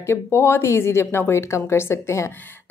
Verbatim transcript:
के बहुत ही ईजीली अपना वेट कम कर सकते हैं।